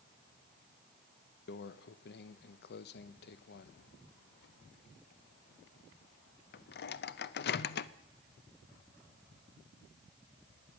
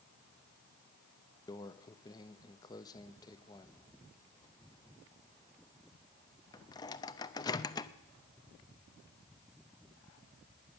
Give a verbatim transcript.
Door opening and closing, take one.